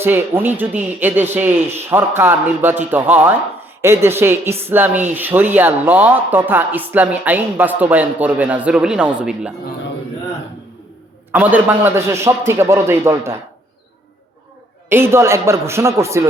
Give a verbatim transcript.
উনি যদি এদেশে সরকার নির্বাচিত হয়, এদেশে ইসলামী শরিয়া ল তথা ইসলামী আইন বাস্তবায়ন করবে না। জোরে বলি নাউজুবিল্লাহ। আমাদের বাংলাদেশের সব থেকে বড় যে দলটা, এই দল একবার ঘোষণা করছিল